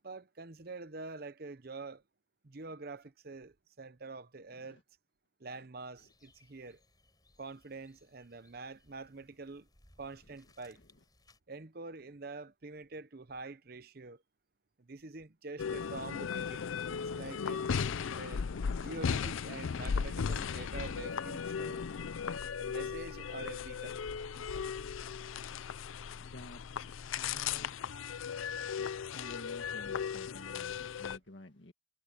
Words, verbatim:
but consider the like a geo- geographic ce- center of the earth's landmass. It's here confidence and the math- mathematical constant pi encore in the perimeter to height ratio. This isn't just a tomb building, it's like a, a geodetic and mathematical data wave in motion, a message or a beacon. That's how I imagine the city like right